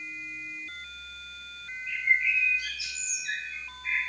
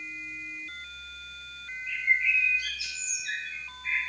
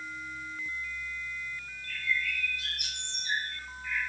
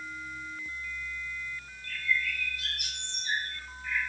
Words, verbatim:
(no speech)